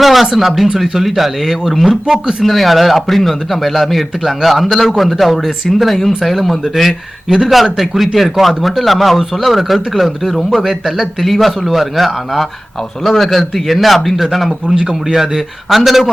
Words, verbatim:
சீனிவாசன் அப்படின்னு சொல்லி சொல்லிட்டாலே ஒரு முற்போக்கு சிந்தனையாளர் அப்படின்னு வந்துட்டு நம்ம எல்லாருமே எடுத்துக்கலாங்க. அந்த அளவுக்கு வந்துட்டு அவருடைய சிந்தனையும் செயலும் வந்துட்டு எதிர்காலத்தை குறித்தே இருக்கும். அது மட்டும் இல்லாம அவர் சொல்ல வர கருத்துக்களை வந்துட்டு ரொம்பவே தெல்ல தெளிவா சொல்லுவாருங்க. ஆனா அவர் சொல்ல வர கருத்து என்ன அப்படின்றத நம்ம புரிஞ்சுக்க முடியாது. அந்த அளவுக்கு